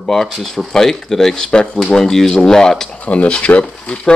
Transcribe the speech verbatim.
Boxes for pike that I expect we're going to use a lot on this trip. We